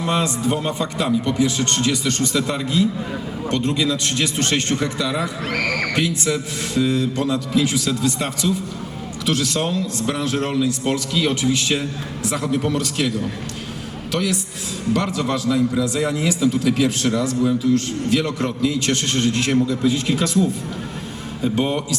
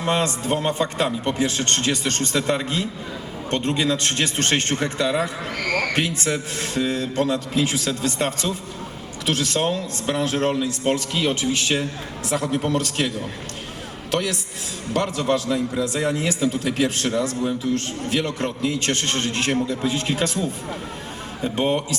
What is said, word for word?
Z dwoma faktami. Po pierwsze trzydzieste szóste targi, po drugie na trzydziestu sześciu hektarach pięćset, ponad pięciuset wystawców, którzy są z branży rolnej z Polski i oczywiście zachodniopomorskiego. To jest bardzo ważna impreza. Ja nie jestem tutaj pierwszy raz, byłem tu już wielokrotnie i cieszę się, że dzisiaj mogę powiedzieć kilka słów, bo